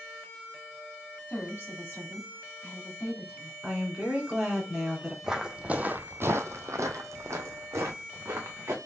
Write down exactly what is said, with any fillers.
Sir, said the servant, I have a favor to ask. I am very glad now that a